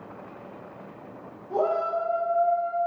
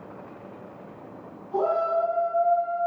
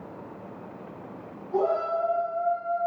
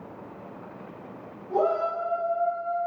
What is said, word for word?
(no speech)